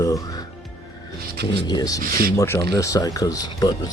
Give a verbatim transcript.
So can't get too much on this side because, but it's